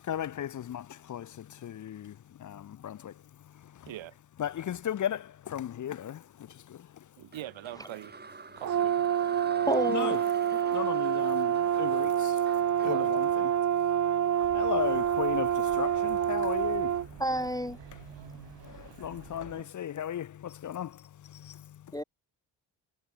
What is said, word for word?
Coburg Pizza is much closer to um, Brunswick. Yeah. But you can still get it from here though, which is good. Yeah, but that would be cost oh. No, not on the um, Uber Eats. Uber One thing. Hello, Queen of Destruction. How are you? Hi. Long time no see. How are you? What's going on?